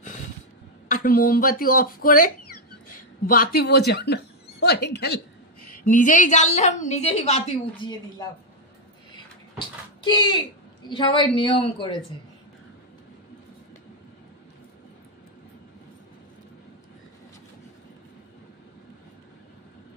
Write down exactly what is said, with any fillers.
আর মোমবাতি অফ করে বাতি বোঝানো হয়ে গেল। নিজেই জ্বাললাম, নিজেই বাতি বুঝিয়ে দিলাম। কি সবাই নিয়ম করেছে।